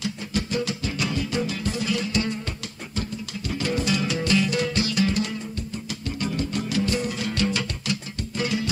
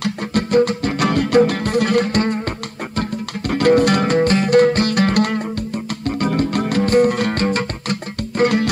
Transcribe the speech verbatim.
(no speech)